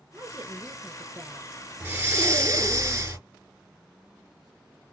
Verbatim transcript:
I didn't you take it back.